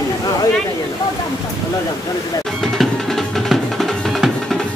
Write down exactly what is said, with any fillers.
अहिले